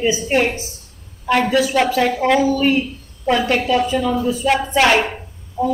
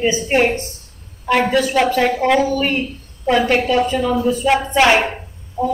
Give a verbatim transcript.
states, and this website, only contact option on this website